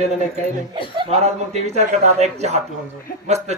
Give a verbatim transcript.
नाही काही नाही महाराज मग ते विचार करतात एक चहा पिऊन मस्त